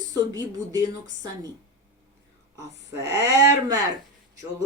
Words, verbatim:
собі будинок самі. А фермер, чоловік,